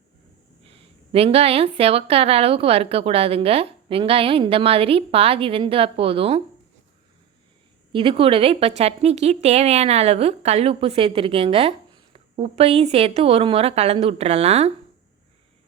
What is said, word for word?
வெங்காயம் செவக்கிற அளவுக்கு வறுக்கக்கூடாதுங்க. வெங்காயம் இந்த மாதிரி பாதி வெந்தால் போதும். இது கூடவே இப்போ சட்னிக்கு தேவையான அளவு கல் உப்பு சேர்த்துருக்கேங்க. உப்பையும் சேர்த்து ஒரு முறை கலந்து விட்டுறலாம்.